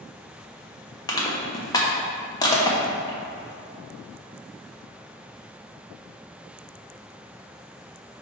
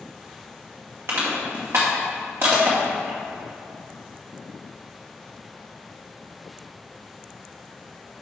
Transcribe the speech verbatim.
(no speech)